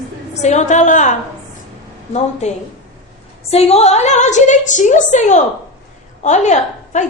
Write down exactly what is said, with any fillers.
Senhor está lá. Não tem. Senhor, olha lá direitinho, Senhor. Olha, vai